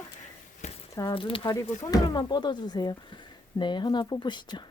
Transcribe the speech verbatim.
자, 눈 가리고 손으로만 뻗어주세요. 네, 하나 뽑으시죠.